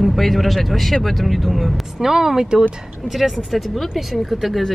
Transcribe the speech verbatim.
Мы поедем рожать. Вообще об этом не думаю. Снова мы тут. Интересно, кстати, будут мне сегодня КТГ